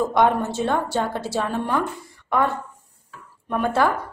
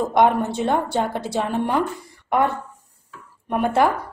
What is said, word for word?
are Manjula, జాకటి Janamma, are Mamata,